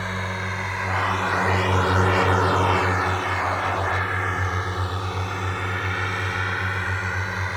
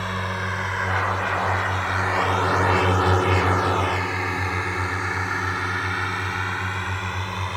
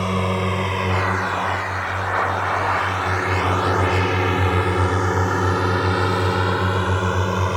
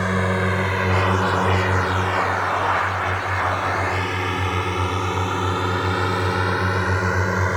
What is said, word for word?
(no speech)